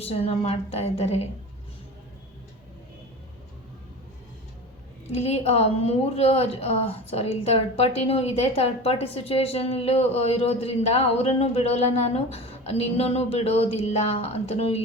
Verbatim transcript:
ಮಾಡ್ತಾ ಇದ್ದಾರೆ. ಇಲ್ಲಿ ಮೂರು ಸಾರಿ ಇಲ್ಲಿ ಥರ್ಡ್ ಪಾರ್ಟಿನೂ ಇದೆ. ಥರ್ಡ್ ಪಾರ್ಟಿ ಸಿಚುವೇಶನಲ್ಲೂ ಇರೋದ್ರಿಂದ ಅವರನ್ನು ಬಿಡೋಲ್ಲ ನಾನು, ನಿನ್ನೂ ಬಿಡೋದಿಲ್ಲ ಅಂತಲೂ